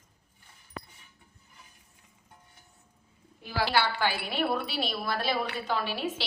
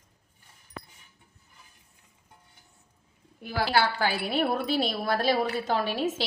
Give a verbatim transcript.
ಇವಾಗ ಹಾಕ್ತಾ ಇದ್ದೀನಿ. ಹುರಿದು ನೀವು ಮೊದಲೇ ಹುರಿದು ತೊಗೊಂಡಿನಿ.